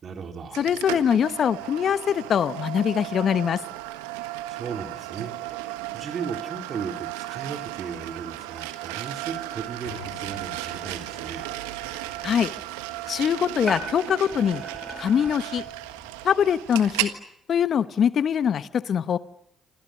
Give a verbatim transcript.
なるほど。それぞれの良さを組み合わせると学びが広がります。そうなんですね。うちでも教科によって使い分けてはいるんですが、バランスよく取り入れるコツがあれば知りたいですね。はい。週ごとや教科ごとに紙の日、タブレットの日というのを決めてみるのが一つの方法。